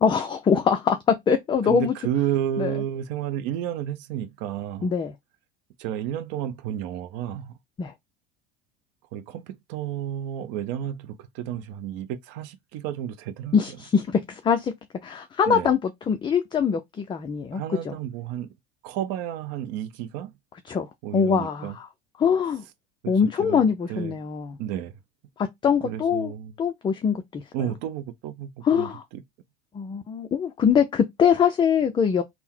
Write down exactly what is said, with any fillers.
어 와 네. 어 근데 너무 좀 네. 그 생활을 일 년을 했으니까 네. 제가 일 년 동안 본 영화가 네. 거의 컴퓨터 외장하드로 그때 당시에 한 이백사십 기가 정도 되더라고요. 이백사십 기가 네. 하나당 보통 일 점 몇 기가 아니에요? 그죠? 하나당 뭐 한 커 봐야 한 이 기가 그쵸. 뭐 이러니까 우와. 그래서 엄청 제가 많이 그때 보셨네요. 네. 봤던 거 또 그래서 또 보신 것도 어 있어요? 또 보고, 또 보고 그런 적도 있고요. 어 오 근데 그때 사실 그 역